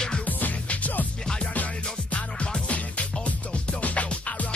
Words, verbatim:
them look sweet. Trust me, I and I love stand up and see. Up, down, down, down, around